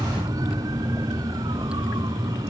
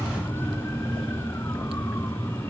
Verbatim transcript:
(no speech)